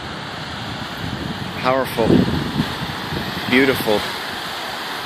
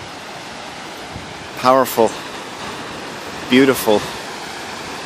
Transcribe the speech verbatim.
Powerful, beautiful.